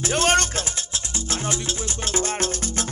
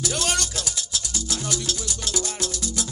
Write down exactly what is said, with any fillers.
Ṣé wọ́n rúkọ̀? Àná bí gbogbo ìgbà rọ̀.